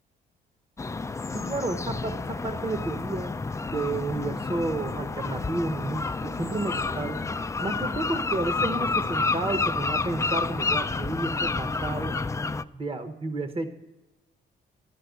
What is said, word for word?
Claro, esa, esa parte de teoría de universo alternativo siempre me gustaron. Más que todo porque a veces uno se sentaba y se ponía a pensar como que si hubiese pasado, si hubiese